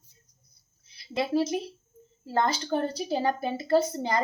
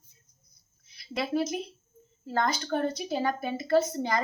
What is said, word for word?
definitely last card వచ్చి ten of pentacles, marriage